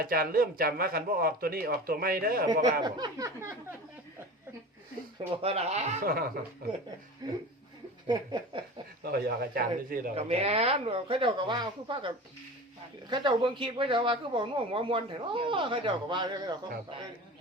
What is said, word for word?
อาจารย์เริ่มจำว่าคันบ่ออกตัวนี้ออกตัวไม่เด้อบ่ว่าบ่บ่นะก็อยากอาจารย์ซื่อๆดอกก็แม่นเขาเจ้าก็ว่าคือพากันเขาเจ้าเบิ่งคลิปไว้แต่ว่าคือบ่น่วงบ่ม่วนแท้เนาะเขาเจ้าก็ว่าเขา